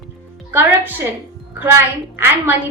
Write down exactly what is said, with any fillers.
Corruption, crime and money